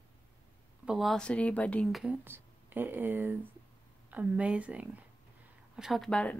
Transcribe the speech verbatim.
Velocity by Dean Koontz. It is amazing. I've talked about it